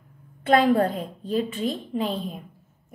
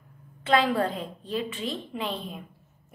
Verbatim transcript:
Climber है, ये tree नहीं है।